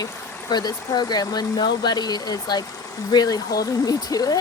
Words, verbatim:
for this program when nobody is like really holding me to it.